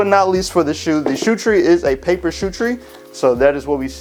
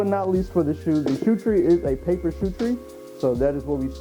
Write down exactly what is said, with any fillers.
but not least for the shoe, the shoe tree is a paper shoe tree. So that is what we